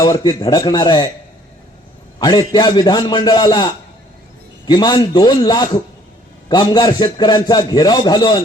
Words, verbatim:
वरती धडकणार आहे आणि त्या विधानमंडळाला किमान दोन लाख कामगार शेतकऱ्यांचा घेराव घालून